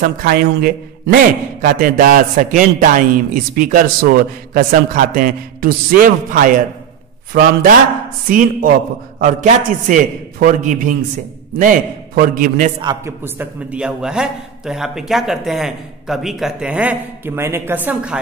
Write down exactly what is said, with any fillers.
कसम खाए होंगे? नहीं, कहते हैं द सेकेंड टाइम स्पीकर शोर, कसम खाते हैं to save fire from the scene of, और क्या चीज से? फॉरगिविंग से। नहीं, फॉरगिवनेस आपके पुस्तक में दिया हुआ है। तो यहाँ पे क्या करते हैं, कवि कहते हैं कि मैंने कसम खाया